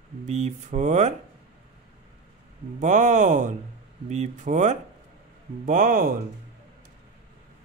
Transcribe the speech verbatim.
B for ball. B for ball.